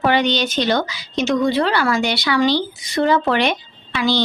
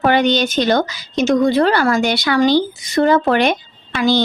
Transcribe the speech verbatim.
পড়া দিয়েছিল, কিন্তু হুজুর আমাদের সামনেই সূরা পড়ে পানি